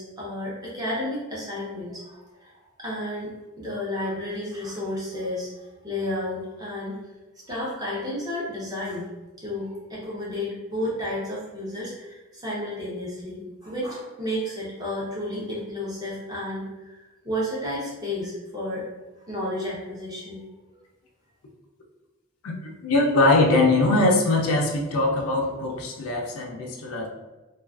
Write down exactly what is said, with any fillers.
or academic assignments, and the library's resources, layout, and staff guidance are designed to accommodate both types of users simultaneously, which makes it a truly inclusive and versatile space for knowledge acquisition. You're right, and you know, as much as we talk about books, labs, and digital